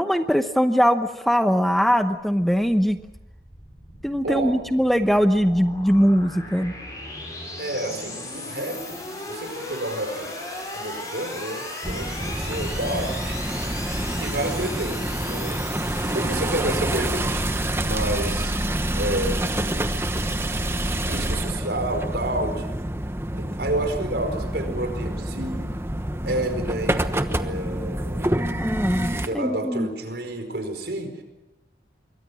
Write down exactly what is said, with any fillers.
uma impressão de algo falado também, de que não tem um ritmo legal de, de, de música. É, assim, rap, você que pegava americano, né? Cara, você tem. Você vai perceber mais crítica social, tal, de... Aí eu acho legal. Então você pega o Run D M C, Eminem, é, sei lá, doutor Dre, coisa assim.